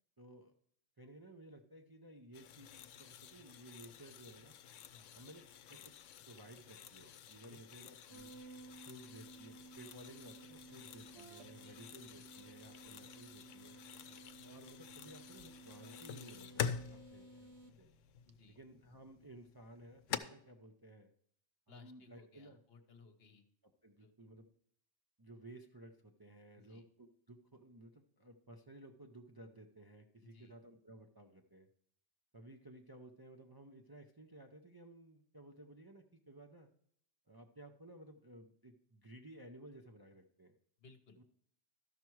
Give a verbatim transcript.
तो कहीं न कहीं ना मुझे लगता है कि ना ये चीज़ मतलब कहते हैं ये नेचर जो है ना अ, हमें मतलब प्रोवाइड करती है। इवन मुझे ना उम, फूड देती है, पेड़-पौधे की बात करें फूड देती है, मेडिसिन देती है, आपको नरिश देती है और मतलब कभी आपको ना माँगती नहीं है वो अपने हमसे। जी, लेकिन हम इंसान हैं ना फिर भी क्या बोलते हैं, हम प्लास्टिक हो लाइफ में गया, ना बॉटल हो गई, अपने जो बिल्कुल मतलब जो वेस्ट प्रोडक्ट्स होते हैं, लोग जी, को दुःख हो मतलब अ, पर्सनली लोग को दुःख दर्द देते हैं, किसी के जी, साथ हम बुरा बर्ताव करते हैं। कभी-कभी क्या बोलते हैं मतलब हम इतना एक्सट्रीम चले जाते थे कि हम क्या बोलते हैं बोलिएगा ना कि कई बार ना अ, अपने आप को ना मतलब अ, एक ग्रीडी एनिमल जैसा बना के रखते हैं। बिल्कुल।